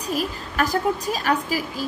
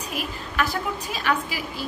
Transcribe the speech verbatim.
আশা করছি আজকের এই